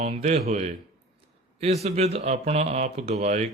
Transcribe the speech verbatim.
ਆਉਂਦੇ ਹੋਏ ਇਸ ਬਿਧ ਆਪਣਾ ਆਪ ਗਵਾਏ